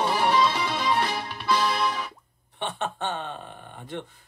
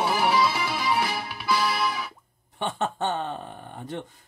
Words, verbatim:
아주